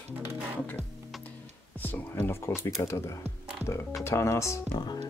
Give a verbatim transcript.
Okay. So, and of course we got uh, the, the katanas. Uh,